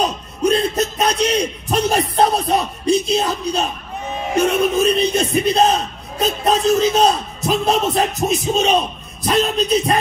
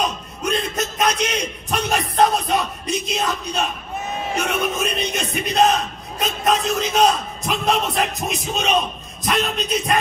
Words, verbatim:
우리는 끝까지 저들과 싸워서 이겨야 합니다. 여러분, 우리는 이겼습니다. 끝까지 우리가 정말 목사님 중심으로 자유민주주의